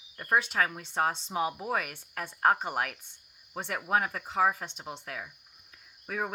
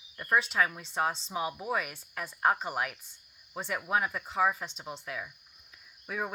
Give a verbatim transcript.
The first time we saw small boys as acolytes was at one of the car festivals there. We were